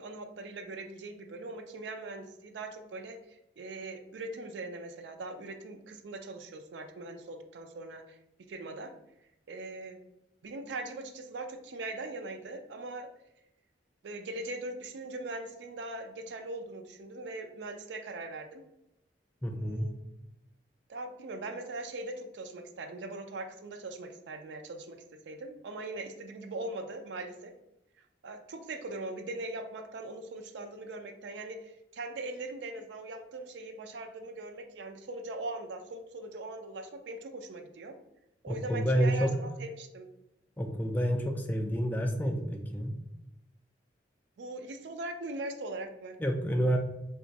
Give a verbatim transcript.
ana hatlarıyla görebileceği bir bölüm ama kimya mühendisliği daha çok böyle e, üretim üzerine mesela. Daha üretim kısmında çalışıyorsun artık mühendis olduktan sonra bir firmada. E, benim tercihim açıkçası daha çok kimyadan yanaydı ama e, geleceğe dönüp düşününce mühendisliğin daha geçerli olduğunu düşündüm ve mühendisliğe karar verdim. Hı hı. Daha bilmiyorum, ben mesela şeyde çok çalışmak isterdim, laboratuvar kısmında çalışmak isterdim eğer çalışmak isteseydim. Ama yine istediğim gibi olmadı maalesef. Çok zevk alıyorum ama bir deney yapmaktan, onun sonuçlandığını görmekten. Yani kendi ellerimle en azından o yaptığım şeyi başardığımı görmek, yani sonuca o anda, somut sonuca o anda ulaşmak benim çok hoşuma gidiyor. O yüzden ben Okulda en kimyayı her zaman çok sevmiştim. okulda en çok sevdiğin ders neydi peki? Bu lise olarak mı, üniversite olarak mı? Yok, üniversite